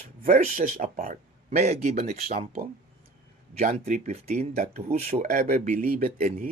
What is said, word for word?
verses apart, may I give an example? John three fifteen, that whosoever believeth in him